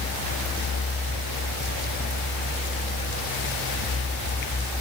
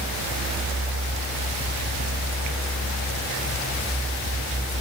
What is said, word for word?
(no speech)